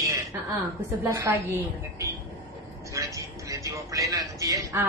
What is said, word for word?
Haa, pukul sebelas pagi. Tengah tiba plan lah nanti eh.